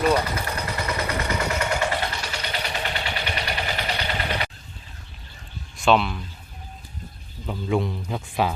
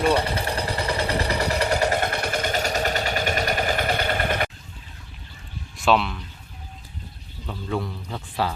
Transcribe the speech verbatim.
Dua.ซ่อมบำรุงรักษา